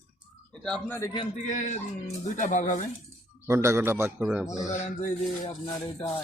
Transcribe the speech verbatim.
এটা আপনার এখান থেকে দুইটা ভাগ হবে। কোনটা কোনটা ভাগ করবেন আপনারা? ধরেন যে আপনার এটা